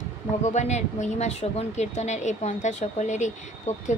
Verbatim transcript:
ভগবানের মহিমা শ্রবণ কীর্তনের এই পন্থা সকলেরই পক্ষে